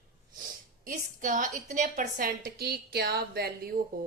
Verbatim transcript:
इसका इतने परसेंट की क्या वैल्यू हो